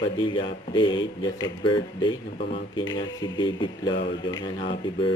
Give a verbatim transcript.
Padilla update. Just a birthday ng pamangkin niya si Baby Claudio. And happy birthday.